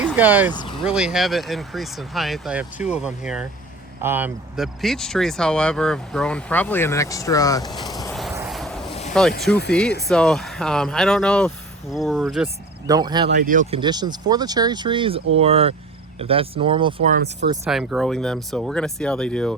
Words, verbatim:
These guys really haven't increased in height. I have two of them here. Um, the peach trees, however, have grown probably an extra, probably two feet. So um, I don't know if we're just don't have ideal conditions for the cherry trees or if that's normal for them. It's first time growing them. So we're going to see how they do.